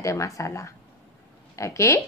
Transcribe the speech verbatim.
ada masalah. Okay.